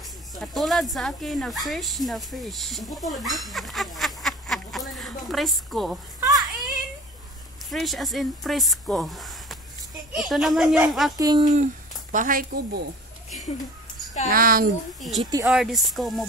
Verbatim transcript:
Katulad sa akin na fresh na fresh. Fresco. Fresh as in fresco. Ito naman yung aking bahay kubo ng G T R Disco Mobile.